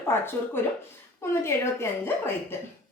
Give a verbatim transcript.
Patch work ഒരു മുന്നൂറ്റി എഴുപത്തി അഞ്ച് റേറ്റ്.